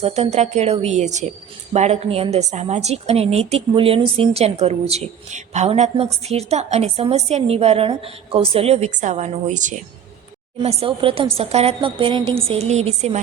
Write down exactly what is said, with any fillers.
સ્વતંત્રતા કેળવવીએ છે. બાળકની અંદર સામાજિક અને નૈતિક મૂલ્યોનું સિંચન કરવું છે. ભાવનાત્મક સ્થિરતા અને સમસ્યા નિવારણ કૌશલ્યો વિકસાવવાનું હોય છે. તેમાં સૌ પ્રથમ સકારાત્મક પેરેન્ટિંગ શૈલી વિશે